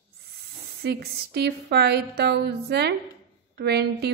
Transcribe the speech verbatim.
sixty-five thousand twenty